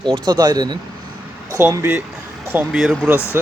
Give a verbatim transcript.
Orta dairenin kombi kombi yeri burası.